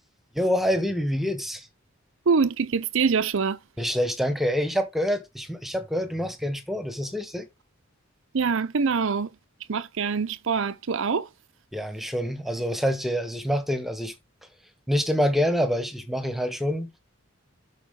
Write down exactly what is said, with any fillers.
Jo, hi Vivi, wie geht's? Gut, wie geht's dir, Joshua? Nicht schlecht, danke. Ey, ich habe gehört, ich, ich habe gehört, du machst gern Sport, ist das richtig? Ja, genau. Ich mache gern Sport. Du auch? Ja, eigentlich schon. Also, was heißt ja, also ich mache den, also ich nicht immer gerne, aber ich, ich mache ihn halt schon.